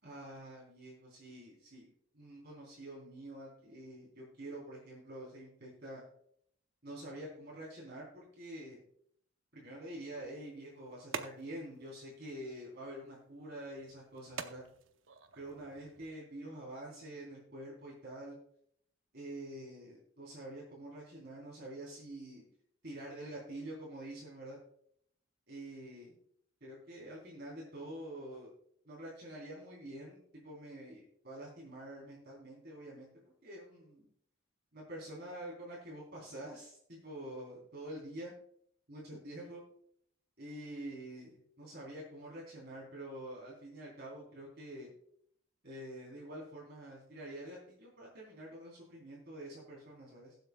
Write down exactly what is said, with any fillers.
Ah, viejo, sí, sí. Un conocido mío al que yo quiero, por ejemplo, se infecta, no sabría cómo reaccionar porque primero le diría, hey viejo, vas a estar bien, yo sé que va a haber una cura y esas cosas, ¿verdad? Pero una vez que el virus avance en el cuerpo y tal, eh, no sabría cómo reaccionar, no sabría si tirar del gatillo, como dicen, ¿verdad? Y creo que al final de todo no reaccionaría muy bien, tipo me va a lastimar mentalmente, obviamente, porque es un- una persona con la que vos pasás, tipo, todo el día, mucho tiempo, y no sabía cómo reaccionar, pero al fin y al cabo creo que eh, de igual forma tiraría el gatillo para terminar con el sufrimiento de esa persona, ¿sabes?